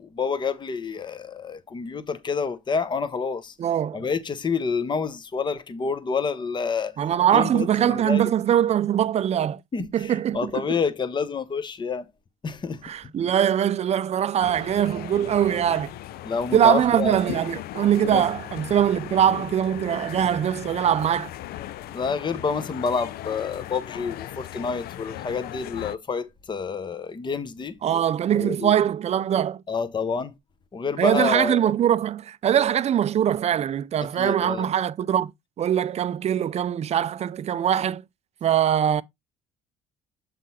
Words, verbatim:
وبابا جاب لي آه، كمبيوتر كده وبتاع، وانا خلاص ما اه بقتش اسيب الماوس ولا الكيبورد ولا ال- انا ما اعرفش انت الانترنت دخلت هندسه ازاي وانت مش مبطل لعب. ما طبيعي كان لازم اخش يعني. لا يا باشا، لا صراحه جايه في الجول قوي يعني. لو تلعب ايه متوقع مثلا؟ يعني قول لي كده مت... امثله من اللي بتلعب كده، ممكن اجهز نفسي واجي العب معاك. لا غير بقى مثلا بلعب بابجي وفورتنايت والحاجات دي الفايت جيمز دي. اه انت ليك في الفايت والكلام ده. اه طبعا. وغير هي دي الحاجات بقى المشهوره ف... هي دي الحاجات المشهوره فعلا، انت فاهم، اكيد اهم اه. حاجه تضرب، يقول لك كام كيلو، كام مش عارف قتلت كام واحد. ف